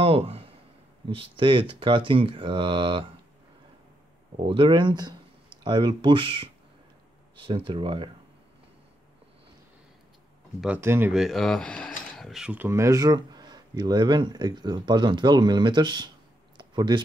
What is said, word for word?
Now instead cutting uh, other end, I will push center wire. But anyway, uh, I should measure eleven, uh, pardon, twelve millimeters for this